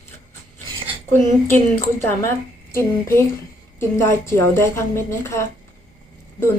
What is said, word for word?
คุณกินคุณสามารถกินพริกกินดาเขียวได้ทั้งเม็ดนะคะดู